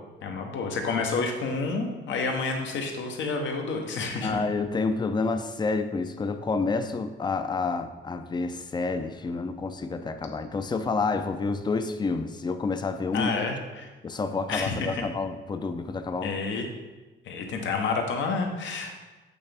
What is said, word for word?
É uma boa. Você começa hoje com um, aí amanhã no sexto você já vê o dois. Ah, eu tenho um problema sério com isso. Quando eu começo a, a, a ver série, filme, eu não consigo até acabar. Então, se eu falar, ah, eu vou ver os dois filmes, e eu começar a ver um, Ah, é? eu só vou acabar quando eu acabar, o- vou dormir quando acabar o. E, e tentar a maratona, né?